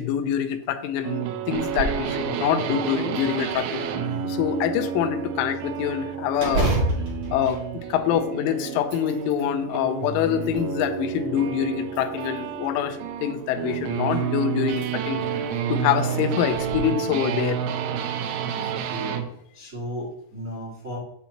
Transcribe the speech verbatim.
do during a trekking and things that we should not do during during a trekking. So I just wanted to connect with you and have a, a couple of minutes talking with you on uh, what are the things that we should do during a trekking and what are things that we should not do during trekking to have a safer experience over there. So now for